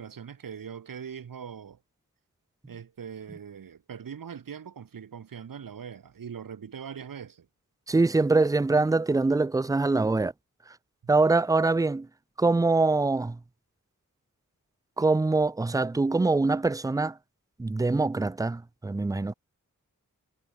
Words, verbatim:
declaraciones que dio que dijo, este, perdimos el tiempo confli- confiando en la O E A y lo repite varias veces. Sí, siempre, siempre anda tirándole cosas a la O E A. Ahora, ahora bien, como, como, o sea, tú como una persona demócrata, pues me imagino